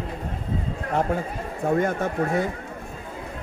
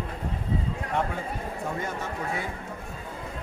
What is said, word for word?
आपण जाऊया आता पुढे.